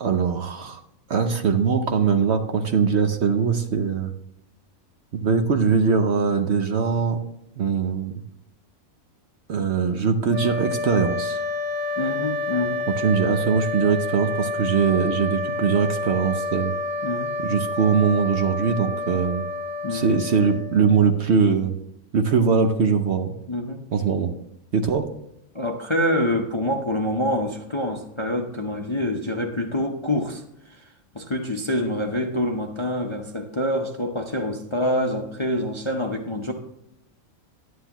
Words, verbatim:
Alors, un seul mot quand même, là, quand tu me dis un seul mot, c'est... euh, Ben écoute, je vais dire euh, déjà, hmm, euh, je peux dire expérience. Mhm, Quand tu me dis un seul mot, je peux dire expérience parce que j'ai j'ai vécu plusieurs expériences euh, mhm, jusqu'au moment d'aujourd'hui, donc euh, c'est mhm, c'est le, le mot le plus le plus valable que je vois mhm. en ce moment. Et toi? Après, euh, pour moi, pour le moment, surtout en cette période de ma vie, euh, je dirais plutôt course. Parce que tu sais, je me réveille tôt le matin vers sept heures, je dois partir au stage, après j'enchaîne avec mon job.